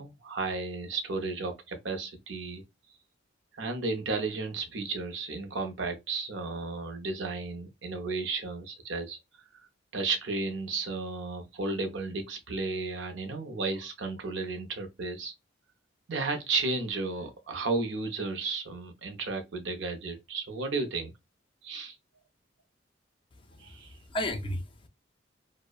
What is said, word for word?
high storage of capacity and the intelligence features in compact uh, design innovations such as touchscreens, uh, foldable display, and you know voice controller interface. They had changed uh, how users um, interact with the gadget. So, what do you think? I agree.